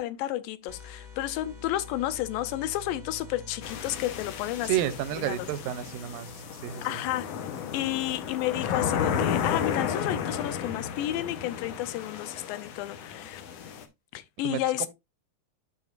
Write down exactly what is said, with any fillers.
cuarenta rollitos, pero son, tú los conoces, ¿no? Son de esos rollitos súper chiquitos que te lo ponen así. Sí, están delgaditos, están así nomás. Sí, sí. Ajá, y, y me dijo así de que, ah, mira, esos rollitos son los que más piden y que en treinta segundos están y todo. Y ya es...